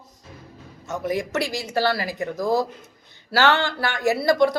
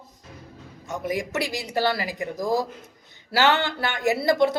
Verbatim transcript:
அவங்கள எப்படி வீழ்த்தலாம்னு நினைக்கிறதோ, நான் நான் என்னை பொறுத்த